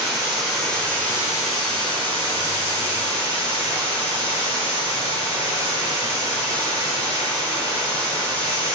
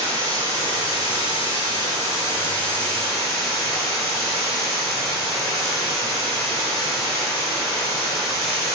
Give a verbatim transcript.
(no speech)